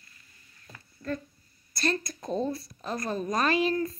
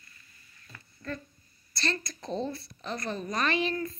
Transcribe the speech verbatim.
the tentacles of a lion's